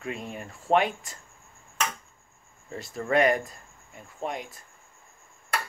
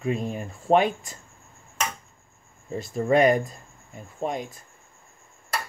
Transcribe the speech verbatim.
green and white. There's the red and white.